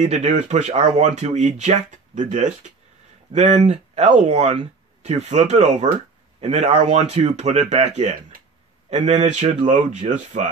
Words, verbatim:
need to do is push R one to eject the disc, then L one to flip it over, and then R one to put it back in. And then it should load just fine.